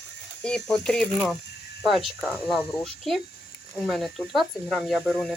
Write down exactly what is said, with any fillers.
І потрібно пачка лаврушки. У мене тут двадцять грам, я беру не